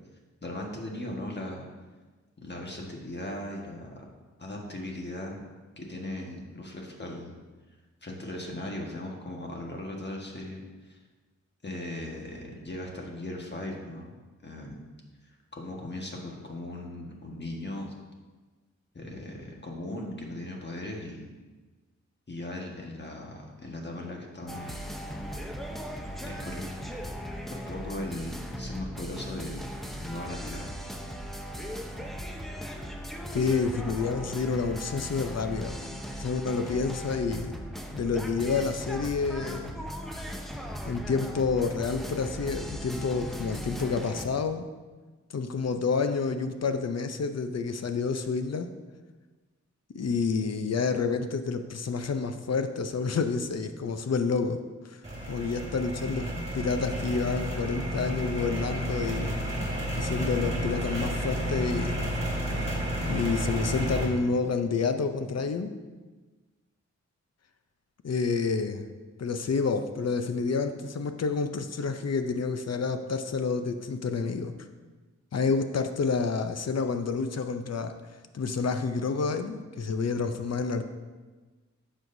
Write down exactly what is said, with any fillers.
Además entretenido, ¿no? La, la versatilidad y la adaptabilidad que tiene Luflex al, frente al escenario. Vemos como a lo largo de toda la serie eh, llega hasta el Gear cinco, ¿no? Eh, cómo comienza por, como un, un niño eh, común que no tiene poderes y, y ya en, en, la, en la etapa en la que estamos un poco el ser poderoso de Tiene dificultad en seguir una evolución súper rápida. O sea, uno lo piensa y de lo que lleva la serie en tiempo real, por así decirlo, en tiempo, como el tiempo que ha pasado, son como dos años y un par de meses desde que salió de su isla. Y ya de repente es de los personajes más fuertes, o sea, uno lo piensa y es como súper loco. Como que ya está luchando con piratas que llevan cuarenta años gobernando y siendo los piratas más fuertes y, y se presenta como un nuevo candidato contra ellos. Eh, pero sí, bueno, pero definitivamente se muestra como un personaje que tenía que saber adaptarse a los distintos enemigos. A mí me gusta harto la escena cuando lucha contra este personaje Crocodile, que se podía transformar en